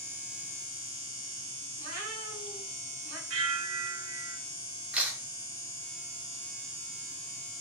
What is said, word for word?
(no speech)